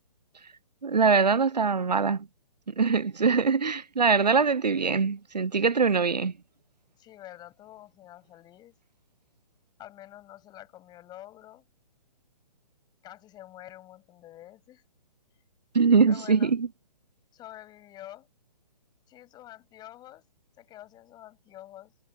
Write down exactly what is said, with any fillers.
La verdad no estaba mala. La verdad la sentí bien. Sentí que terminó bien. Sí, ¿verdad? Tuvo un final feliz. Al menos no se la comió el ogro. Casi se muere un montón de veces. Pero bueno, Sí. sobrevivió sin sus anteojos. Se quedó sin sus anteojos.